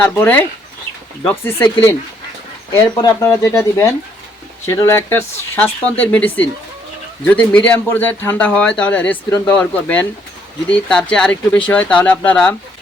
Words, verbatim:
তারপরে ডক্সিসাইক্লিন। এরপরে আপনারা যেটা দিবেন সেটা হলো একটা শ্বাসতন্ত্রের মেডিসিন। যদি মিডিয়াম পর্যায়ে ঠান্ডা হয় তাহলে রেসপিরন ব্যবহার করবেন, যদি তার চেয়ে আরেকটু বেশি হয় তাহলে আপনারা